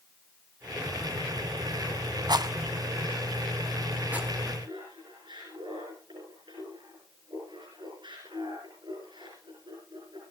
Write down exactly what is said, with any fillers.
(no speech)